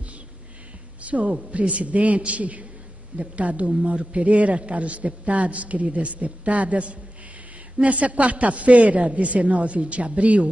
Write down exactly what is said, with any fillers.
Senhor presidente, deputado Mauro Pereira, caros deputados, queridas deputadas, nessa quarta-feira, dezenove de abril,